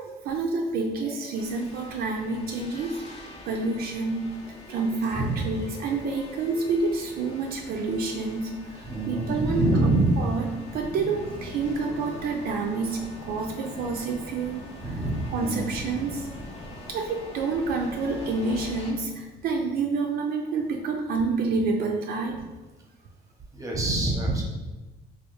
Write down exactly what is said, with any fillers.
One of the biggest reasons for climate change is pollution from factories and vehicles. We get so much pollution. People want comfort, but they don't think about the damage caused by fossil fuel consumptions. If we don't control emissions, the environment will become unbelievable, right? Yes, absolutely.